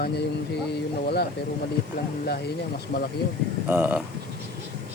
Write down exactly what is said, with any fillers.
Niya yung, yung nawala, pero maliit lang yung lahi niya, mas malaki yun. Oo.